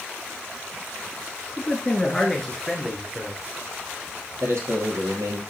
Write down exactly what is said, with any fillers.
It's a good thing that Harley suspended, so. That is for the remaining